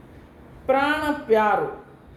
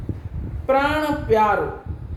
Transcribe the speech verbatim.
પ્રાણ પ્યારો